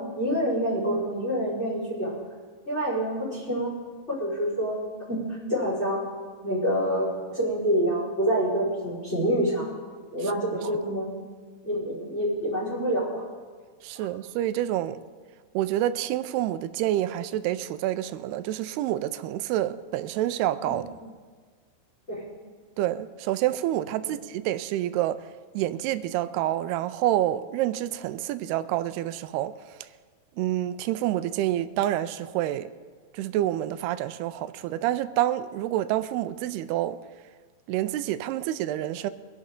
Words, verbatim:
一个人愿意沟通，一个人愿意去表达，另外一个人不听，或者是说，就好像那个视频机一样，不在一个频频率上，你让这个沟通也也也完成不了啊。是，所以这种。我觉得听父母的建议还是得处在一个什么呢？就是父母的层次本身是要高的。对，对，首先父母他自己得是一个眼界比较高，然后认知层次比较高的这个时候，嗯，听父母的建议当然是会，就是对我们的发展是有好处的。但是当如果当父母自己都连自己他们自己的人生